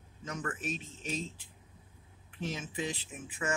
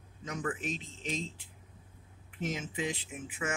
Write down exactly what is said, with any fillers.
number eighty-eight, Panfish and Trout.